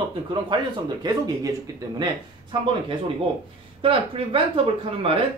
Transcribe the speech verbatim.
어떤 그런 관련성들을 계속 얘기해 줬기 때문에 삼 번은 개소리고, 그 다음 preventable 하는 말은